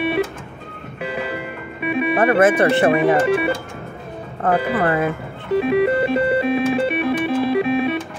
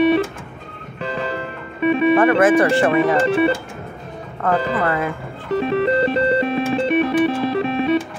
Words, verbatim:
A lot of reds are showing up. Oh, come on.